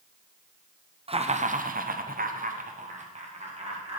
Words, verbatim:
(no speech)